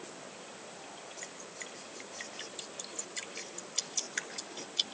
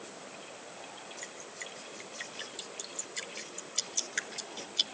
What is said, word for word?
(no speech)